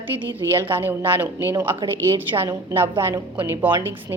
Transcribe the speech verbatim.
ప్రతిదీ రియల్గానే ఉన్నాను. నేను అక్కడ ఏడ్చాను, నవ్వాను, కొన్ని బాండింగ్స్ని